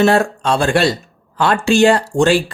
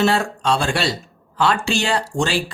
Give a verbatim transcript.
அவர்கள் ஆற்றிய உரைக்கு